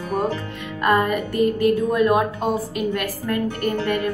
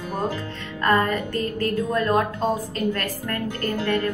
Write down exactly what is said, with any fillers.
work. Uh, they, they do a lot of investment in their